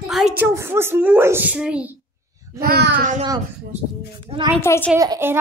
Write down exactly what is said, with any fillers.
Aici au fost monștri. Nu, nu au fost. Înainte aici era